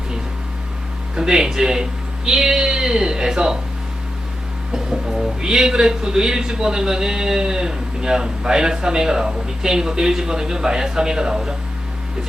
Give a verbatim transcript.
근데 이제 일에서 어, 위에 그래프도 일 집어넣으면은 그냥 마이너스 삼 회가 나오고 밑에 있는 것도 일 집어넣으면 마이너스 삼 회가 나오죠. 그치?